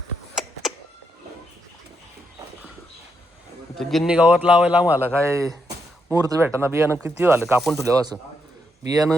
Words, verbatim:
ते गिन्नी गावात लावायला आम्हाला काय मुहूर्त भेटाना बियाणं किती झालं कापून ठेवलं असं बियाणं